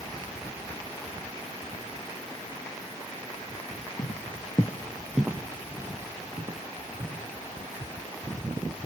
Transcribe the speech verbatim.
(no speech)